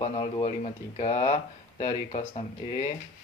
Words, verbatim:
nol dua lima tiga dari kelas enam E